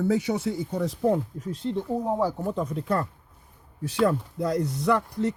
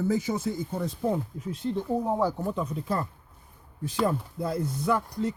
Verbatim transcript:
make sure say it correspond. If you see the old one where I come out of the car, you see them, they are exactly